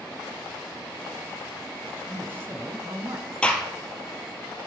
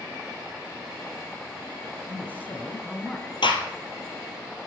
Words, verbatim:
It's so how much?